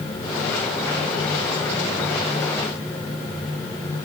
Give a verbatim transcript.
(no speech)